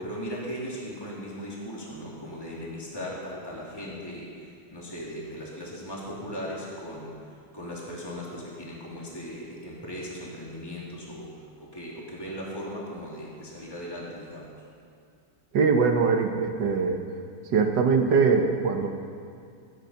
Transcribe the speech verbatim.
Pero mira que ellos siguen con el mismo discurso, ¿no? Como de enemistar a, a la gente, no sé, de, de las clases más populares con, con las personas pues, que tienen como este, empresas o emprendimientos o, o, que, o que ven la forma como de, de salir adelante, digamos. Sí, bueno, Eric, este, ciertamente cuando